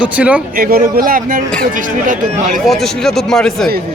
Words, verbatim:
দুধ ছিল এই গরুগুলো আপনার পঁচিশ লিটার দুধ মারিছে পঁচিশ লিটার দুধ মারিছে